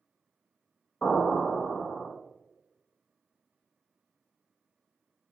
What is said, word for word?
(no speech)